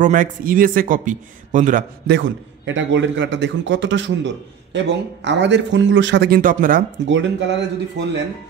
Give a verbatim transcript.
Pro max USA copy. বন্ধুরা দেখুন এটা গোল্ডেন কালারটা দেখুন কতটা সুন্দর, এবং আমাদের ফোনগুলোর সাথে কিন্তু আপনারা গোল্ডেন কালারে যদি ফোন নেন